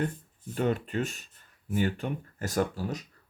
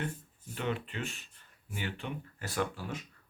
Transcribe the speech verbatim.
dört yüz Newton hesaplanır.